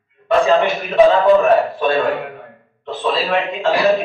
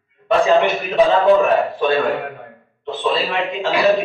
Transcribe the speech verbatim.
बस यहाँ पे स्टील बना कौन रहा है? सोलेनोइड। तो सोलेनोइड के अंदर